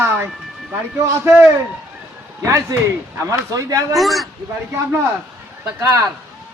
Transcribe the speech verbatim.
বাড়ি কেউ আছে? কি আছে? আমার সই দেওয়া যায় না। বাড়ি কি আপনার? তা কার?